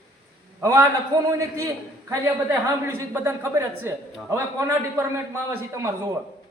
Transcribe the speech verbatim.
હવે આ લખવાનું નથી, ખાલી આ બધા સાંભળ્યું છે, બધાને ખબર જ છે. હવે કોના ડિપાર્ટમેન્ટમાં આવે છે તમારે જોવા.